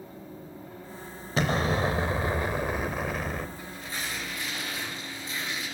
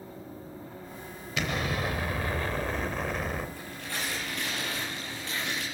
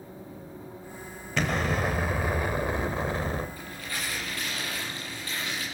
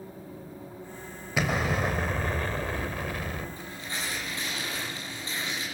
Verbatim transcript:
(no speech)